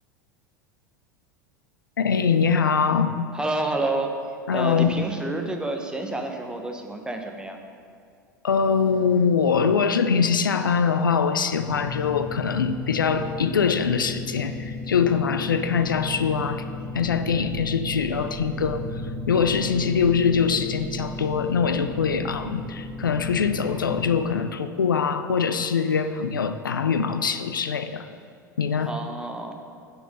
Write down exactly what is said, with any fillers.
哎，你好 h e l l o h e l l o 呃，你，Hello，平时这个闲暇的时候都喜欢干什么呀？呃，我如果是平时下班的话，我喜欢就可能比较一个人的时间，就通常是看一下书啊，看一下电影、电视剧，然后听歌。如果是星期六日就时间比较多，那我就会嗯，可能出去走走，就可能徒步啊，或者是约朋友打羽毛球之类的。你呢？啊，